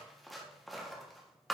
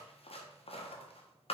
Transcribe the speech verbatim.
(no speech)